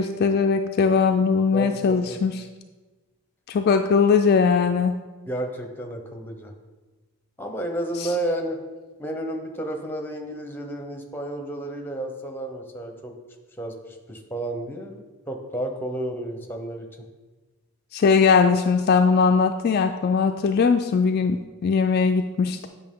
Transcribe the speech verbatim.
göstererek cevabını bulmaya Çok çalışmış. Çok akıllıca yani. gerçekten akıllıca. Ama en azından yani menünün bir tarafına da İngilizcelerini İspanyolcalarıyla yazsalar mesela çok piş piş az piş piş falan diye çok daha kolay olur insanlar için. Şey geldi şimdi sen bunu anlattın ya aklıma hatırlıyor musun? Bir gün yemeğe gitmiştim.